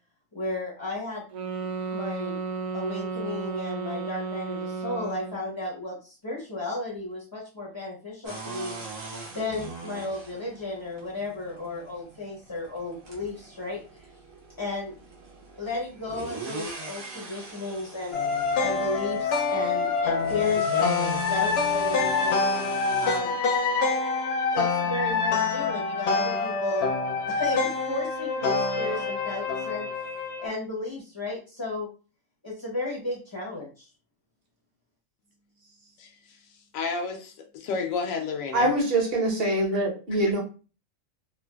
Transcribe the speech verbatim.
where I had my awakening and my dark night of the soul, I found out, well, spirituality was much more beneficial to me than my old religion or whatever, or old faith or old beliefs, right? And letting go of those old conditionings and, and beliefs and, and fears and doubts and everything. It's very hard to do when you got other people enforcing those fears and doubts and, and beliefs, right? So it's a very big challenge. I was, sorry, go ahead, Lorena. I was just going to say that, you know,